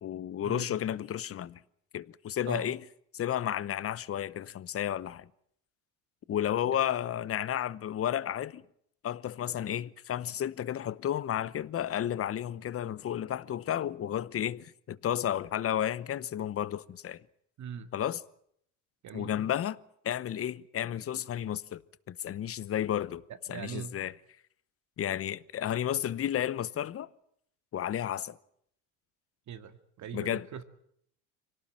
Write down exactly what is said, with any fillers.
ورشه كأنك بترش ملح كبده، وسيبها اه. ايه، سيبها مع النعناع شويه كده، خمسايه ولا حاجه. ولو هو نعناع بورق عادي، قطف مثلا ايه خمسة ستة كده، حطهم مع الكبة، قلب عليهم كده من فوق لتحت وبتاع، وغطي ايه الطاسة او الحلة او ايا كان، سيبهم برضو خمسة. امم. خلاص. جميل. وجنبها اعمل ايه، اعمل صوص هاني ماسترد. ما تسألنيش ازاي، برضو ما تسألنيش يعني ايه؟ ازاي. يعني هاني ماسترد دي اللي هي المستردة وعليها عسل. ايه ده غريبة كده. بجد.